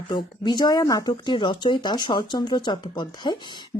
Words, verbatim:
নাটক বিজয়া নাটকটির রচয়িতা শরৎচন্দ্র চট্টোপাধ্যায়।